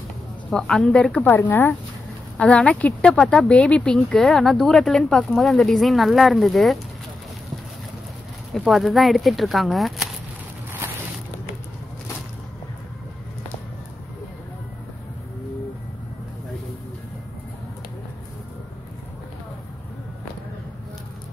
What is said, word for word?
அந்த இருக்கு பாருங்க. அது ஆனால் கிட்ட பார்த்தா பேபி பிங்க்கு, ஆனால் தூரத்துலேருந்து பார்க்கும்போது அந்த டிசைன் நல்லா இருந்தது. இப்போ அதுதான் எடுத்துட்டு இருக்காங்க.